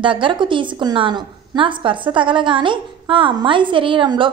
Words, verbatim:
దగ్గరకు తీసుకున్నాను. నా స్పర్శ తగలగానే ఆ అమ్మాయి శరీరంలో